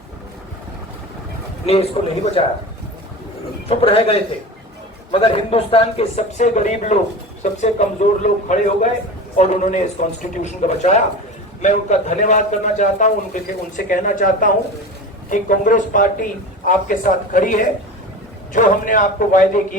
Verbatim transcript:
ने इसको नहीं बचाया, चुप रह गए थे। मगर हिंदुस्तान के सबसे गरीब लोग, सबसे कमजोर लोग खड़े हो गए और उन्होंने इस कॉन्स्टिट्यूशन को बचाया। मैं उनका धन्यवाद करना चाहता हूं, उनके उनसे कहना चाहता हूं कि कांग्रेस पार्टी आपके साथ खड़ी है। जो हमने आपको वायदे किए